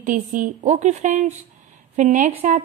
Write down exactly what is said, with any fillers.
TC. Okay friends, फिर next